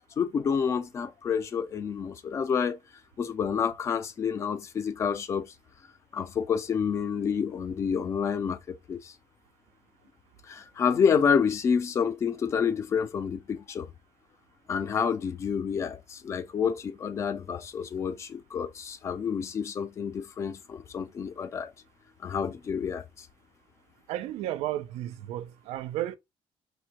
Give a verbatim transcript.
So people don't want that pressure anymore. So that's why most people are now cancelling out physical shops and focusing mainly on the online marketplace. Have you ever received something totally different from the picture? And how did you react? Like what you ordered versus what you got. Have you received something different from something you ordered? And how did you react? I didn't hear about this, but I'm very